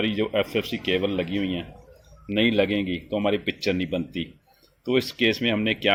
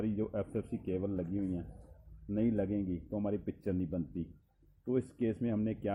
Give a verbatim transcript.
हमारी जो F F C cable लगी हुई हैं नहीं लगेंगी तो हमारी पिक्चर नहीं बनती। तो इस केस में हमने क्या